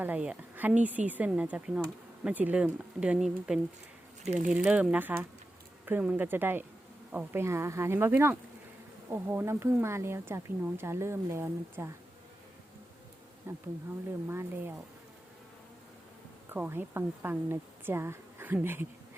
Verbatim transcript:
อะไรอะฮันนี่ซีซั่นนะจ๊ะพี่น้องมันสิเริ่มเดือนนี้มันเป็นเดือนที่เริ่มนะคะพึ่งมันก็จะได้ออกไปหาอาหารเห็นป่ะพี่น้องโอ้โหน้ำพึ่งมาแล้วจ้ะพี่น้องจ้ะเริ่มแล้วนะจ๊ะน้ำพึ่งเขาเริ่มมาแล้วขอให้ปังๆนะจ๊ะ